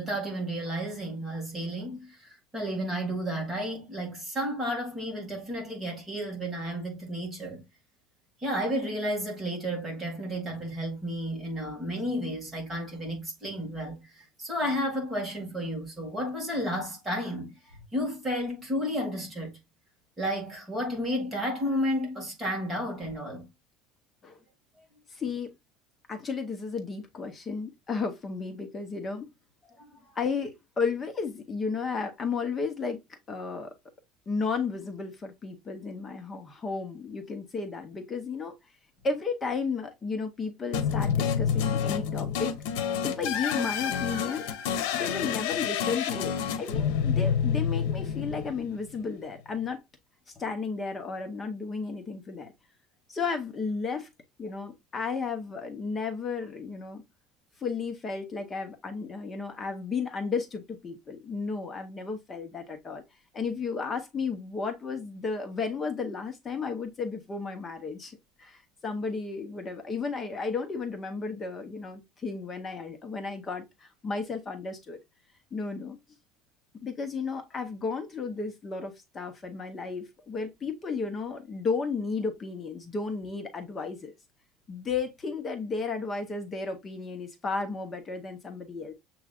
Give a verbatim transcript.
without even realizing I was healing. Well, even I do that. I like some part of me will definitely get healed when I am with nature. Yeah, I will realize that later, but definitely that will help me in uh, many ways I can't even explain well. So, I have a question for you. So, what was the last time you felt truly understood? Like, what made that moment uh, stand out and all? See, actually, this is a deep question uh, for me because, you know, I always, you know, I, I'm always like uh, non-visible for people in my ho- home. You can say that because, you know, every time, uh, you know, people start discussing any topic, if I give my opinion, they will never listen to it. I mean, they, they make me feel like I'm invisible there. I'm not standing there or I'm not doing anything for that. So I've left, you know, I have uh, never, you know, fully felt like I've un- uh, you know I've been understood to people. No, I've never felt that at all. And if you ask me what was the when was the last time, I would say before my marriage. Somebody would have, even I I don't even remember the, you know, thing when I when I got myself understood. No, no, because you know I've gone through this lot of stuff in my life where people, you know, don't need opinions, don't need advices. They think that their advices, their opinion is far more better than somebody else.